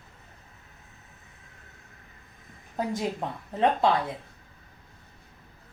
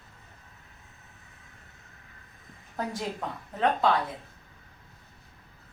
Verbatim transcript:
पंजेबां मतलब पायल।